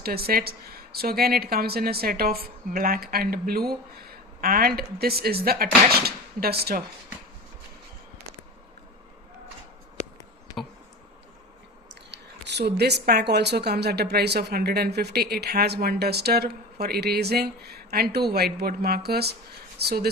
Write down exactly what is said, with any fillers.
sets. So again it comes in a set of black and blue, and this is the attached duster. So this pack also comes at a price of one hundred fifty. It has one duster for erasing and two whiteboard markers. So this